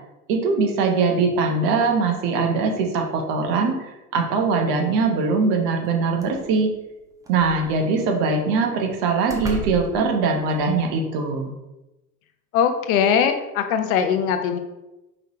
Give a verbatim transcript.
itu bisa jadi tanda masih ada sisa kotoran atau wadahnya belum benar-benar bersih. Nah, jadi sebaiknya periksa lagi filter dan wadahnya itu. Oke, akan saya ingat ini.